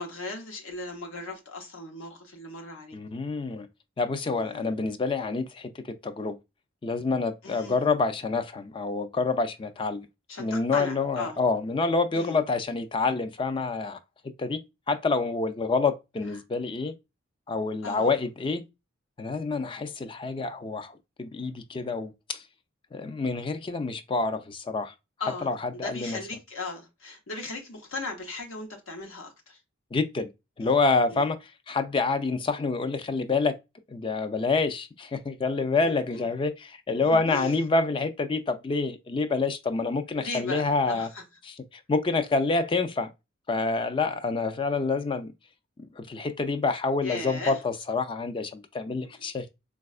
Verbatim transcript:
ما اتغيّرتش إلا لمّا جرّبت أصلًا الموقف اللي مَر عليك. إمم. لأ بُصّي، هو أنا بالنسبة لي عانيت حتّة التجربة، لازمًا أت إمم. أجرّب عشان أفهم أو أجرّب عشان أتعلّم، عشان من النوع اللي تقتنع، هو آه. آه، من النوع اللي هو إمم. بيغلط عشان يتعلّم، فاهمة الحتّة دي؟ حتى لو الغلط بالنسبة لي إيه أو آه. العوائد إيه، أنا لازمًا أحس الحاجة أو أحُط بإيدي كده و من غير كده مش باعرف الصراحة، حتى آه، لو حد ده قال لي مثلًا. بيخلّيك آه، ده بيخلّيك مقتنع بالحاجة وأنت بتعملها أكتر. جدًا، اللي إمم، هو إمم. فاهمة، حد قعد ينصحني ويقول لي خلّي بالك، ده بلاش خلّي بالك مش عارف إيه، اللي هو أنا عنيد بقى في الحتّة دي، طَب ليه، ليه بلاش؟ طَب ما أنا ممكن ليه بقى؟ آه. أخلّيها ممكن أخلّيها تنفع، فلأ أنا فعلًا لازمًا في الحتّة دي باحاول ياه! أضبّطها الصراحة عندي عشان بتعمل لي مشاكل.